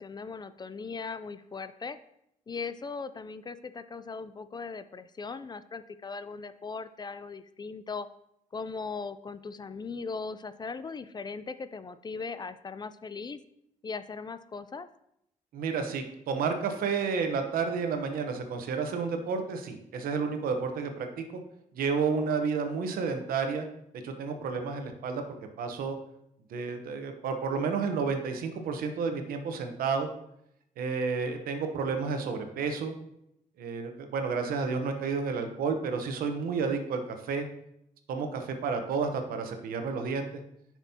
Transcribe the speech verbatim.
de monotonía muy fuerte, ¿y eso también crees que te ha causado un poco de depresión? ¿No has practicado algún deporte, algo distinto, como con tus amigos, hacer algo diferente que te motive a estar más feliz y hacer más cosas? Mira, sí, tomar café en la tarde y en la mañana se considera hacer un deporte, sí, ese es el único deporte que practico. Llevo una vida muy sedentaria, de hecho tengo problemas en la espalda porque paso de, de- por, por lo menos el noventa y cinco por ciento de mi tiempo sentado. Eh, tengo problemas de sobrepeso. Eh, bueno, gracias a Dios no he caído en el alcohol, pero sí soy muy adicto al café. Tomo café para todo, hasta para cepillarme los dientes.